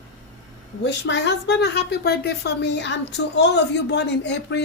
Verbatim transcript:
Wish my husband a happy birthday for me, and to all of you born in April,